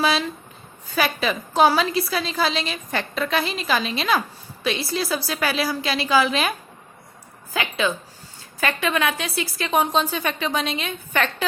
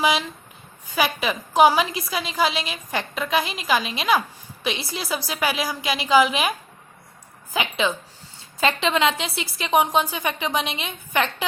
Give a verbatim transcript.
Common factor, common किसका निकालेंगे, factor का ही निकालेंगे ना, तो इसलिए सबसे पहले हम क्या निकाल रहे हैं, फैक्टर। फैक्टर बनाते हैं, सिक्स के कौन कौन से फैक्टर बनेंगे, फैक्टर